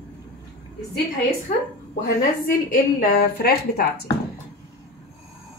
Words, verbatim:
الزيت هيسخن وهنزل الفراخ بتاعتي.